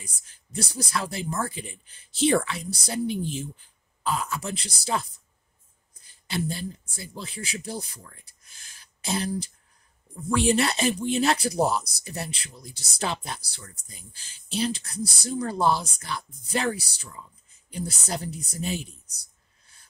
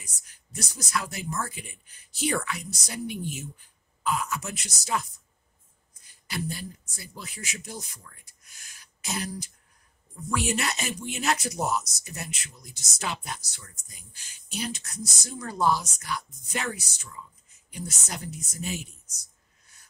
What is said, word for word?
This was how they marketed. Here, I am sending you uh, a bunch of stuff. And then saying, well, here's your bill for it. And we, enact and we enacted laws eventually to stop that sort of thing. And consumer laws got very strong in the seventies and eighties.